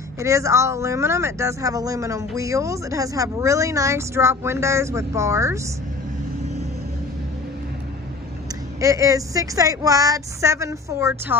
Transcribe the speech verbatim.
It is all aluminum. It does have aluminum wheels. It does have really nice drop windows with bars. It is six eight wide, seven four tall.